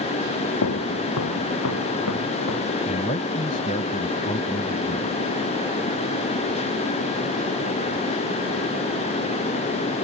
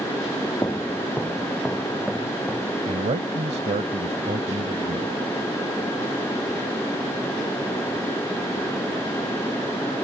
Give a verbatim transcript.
And let me start with a point made above.